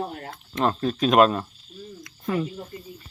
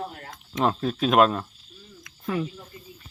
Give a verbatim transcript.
อ๋อกินสบายนะ